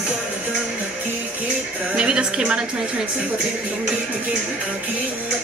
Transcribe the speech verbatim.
Maybe this came out in twenty twenty-two, but